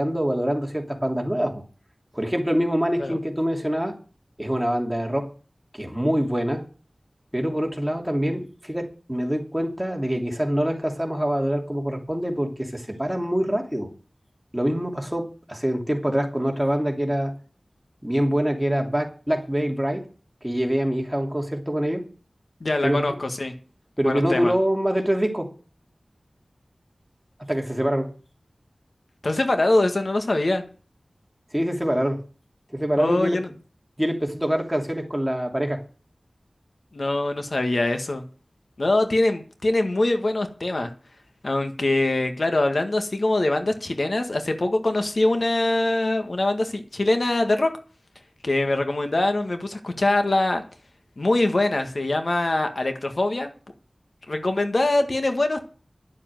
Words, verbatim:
valorando ciertas bandas nuevas. Por ejemplo, el mismo Maneskin claro. que tú mencionabas es una banda de rock que es muy buena, pero por otro lado también, fíjate, me doy cuenta de que quizás no la alcanzamos a valorar como corresponde porque se separan muy rápido. Lo mismo pasó hace un tiempo atrás con otra banda que era bien buena, que era Black Veil Bride, que llevé a mi hija a un concierto con ellos. Ya la pero, conozco, sí. Pero Buenos que no temas. duró más de tres discos. Hasta que se separaron. ¿Están separados? Eso no lo sabía. Sí, se separaron. Se separaron oh, y, él, no... y él empezó a tocar canciones con la pareja. No, no sabía eso. No, tienen, tienen muy buenos temas. Aunque, claro, hablando así como de bandas chilenas, hace poco conocí una, una banda chilena de rock que me recomendaron, me puse a escucharla. Muy buena, se llama Electrofobia. Recomendada, tiene buenos